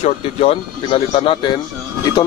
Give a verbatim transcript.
short yun, pinalitan natin. Ito